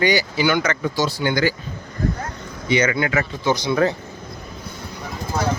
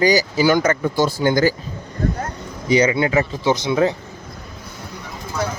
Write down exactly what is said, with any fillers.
ರೀ ಇನ್ನೊಂದು ಟ್ರ್ಯಾಕ್ಟರ್ ತೋರಿಸ್ತೀನಿ ರೀ, ಈ ಎರಡನೇ ಟ್ರ್ಯಾಕ್ಟರ್ ತೋರ್ಸನ್ರಿ.